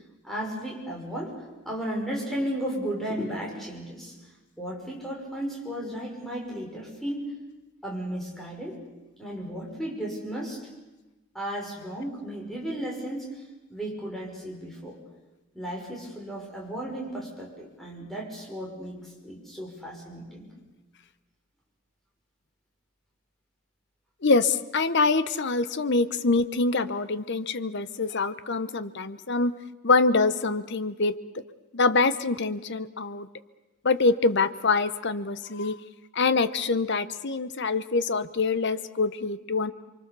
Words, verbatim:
As we evolve, our understanding of good and bad changes. What we thought once was right might later feel uh, misguided, and what we dismissed as wrong may reveal lessons we couldn't see before. Life is full of evolving perspective, and that's what makes it so fascinating. Yes, and it also makes me think about intention versus outcome. Sometimes someone does something with the best intention out, but it backfires conversely. An action that seems selfish or careless could lead to an